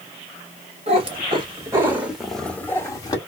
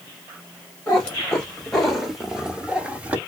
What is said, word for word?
(no speech)